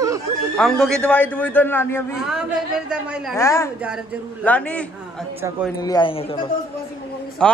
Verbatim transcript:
अंगों की दवाई दवाई तो लानी अभी। हाँ, मेरी दवाई लानी जरूर लानी। अच्छा कोई नहीं ले आएंगे चलो।